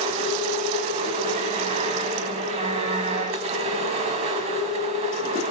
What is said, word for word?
(no speech)